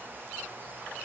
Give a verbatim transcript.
(no speech)